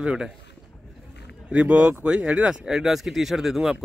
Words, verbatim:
Reebok कोई Adidas Adidas की T shirt दे दूंगा आपको।